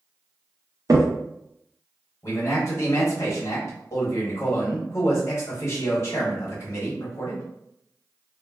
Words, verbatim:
We've enacted the Emancipation Act, Olivier Nicolin, who was ex officio chairman of the committee, reported.